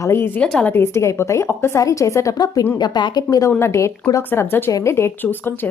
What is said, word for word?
చాలా ఈజీగా చాలా టేస్టీగా అయిపోతాయి. ఒక్కసారి చేసేటప్పుడు ఆ పిన్ ప్యాకెట్ మీద ఉన్న డేట్ కూడా ఒకసారి అబ్జర్వ్ చేయండి. డేట్ చూసుకొని